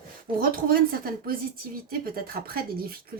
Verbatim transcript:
Vous retrouverez une certaine positivité, peut-être après des difficultés